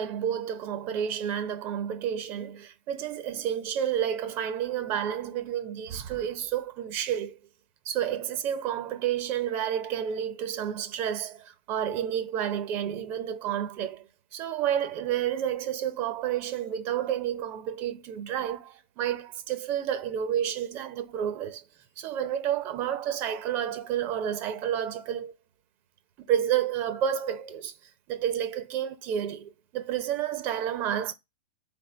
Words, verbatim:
like both the cooperation and the competition, which is essential. Like uh, finding a balance between these two is so crucial. So excessive competition where it can lead to some stress or inequality and even the conflict. So while there is excessive cooperation without any competitive drive might stifle the innovations and the progress. So when we talk about the psychological or the psychological prison, uh, perspectives, that is like a game theory, the prisoner's dilemmas